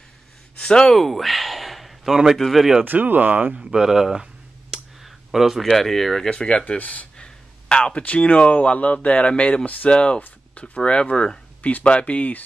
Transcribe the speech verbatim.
So, don't want to make this video too long, but uh, what else we got here? I guess we got this Al Pacino. I love that. I made it myself. Took forever, piece by piece.